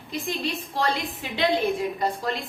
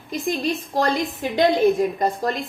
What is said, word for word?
किसी भी स्कॉलिसिडल एजेंट का, स्कॉलिस